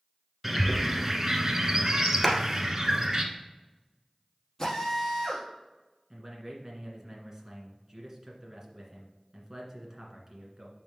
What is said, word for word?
And when a great many of his men were slain, Judas took the rest with him, and fled to the toparchy of Go.